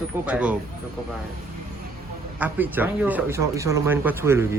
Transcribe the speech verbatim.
Cukup, cukup. Cukup, Pak. Apik, Jak. Iso iso iso lumayan kuat suwe lho iki.